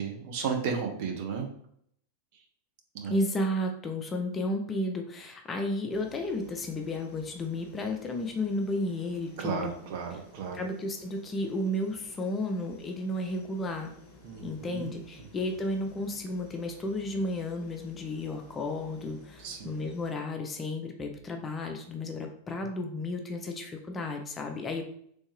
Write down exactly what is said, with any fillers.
um sono interrompido, né. É. Exato, um sono interrompido. Aí eu até evito, assim, beber água antes de dormir pra literalmente não ir no banheiro e tudo. Claro, claro, claro. Acaba que eu sinto que o meu sono, ele não é regular, Uhum. entende? E aí eu também não consigo manter, mas todo dia de manhã, no mesmo dia, eu acordo no Sim. mesmo horário sempre pra ir para o trabalho e tudo, mas agora pra dormir eu tenho essa dificuldade, sabe? Aí